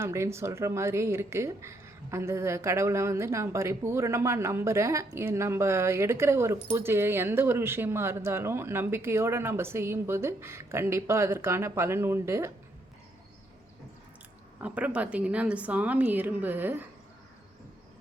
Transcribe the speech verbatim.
அப்படின்னு சொல்கிற மாதிரியே இருக்குது. அந்த கடவுளை வந்து நான் பரிபூரணமாக நம்புகிறேன். நம்ம எடுக்கிற ஒரு பூஜையை எந்த ஒரு விஷயமா இருந்தாலும் நம்பிக்கையோடு நம்ம செய்யும்போது கண்டிப்பாக அதற்கான பலன் உண்டு. அப்புறம் பார்த்திங்கன்னா அந்த சாமி எறும்பு